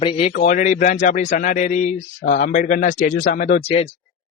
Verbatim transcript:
આપણી એક already branch આપણી સના ડેરી આંબેડકરના સ્ટેચ્યુ સામે તો છે જ,